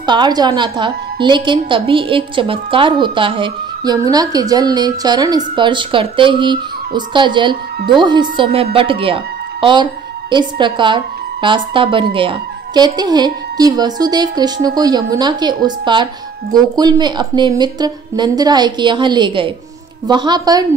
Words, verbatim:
पार जाना था, लेकिन तभी एक चमत्कार होता है। यमुना के जल ने चरण स्पर्श करते ही उसका जल दो हिस्सों में बट गया और इस प्रकार रास्ता बन गया। कहते हैं कि वसुदेव कृष्ण को यमुना के उस पार गोकुल में अपने मित्र नंदराय के यहाँ ले गए। वहां पर